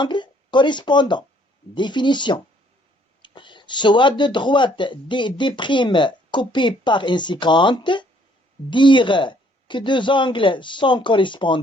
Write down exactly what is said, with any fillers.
Angle correspondant. Définition. Soit de droite D, D' coupé par un cinquante, dire que deux angles sont correspondants.